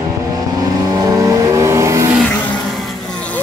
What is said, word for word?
(no speech)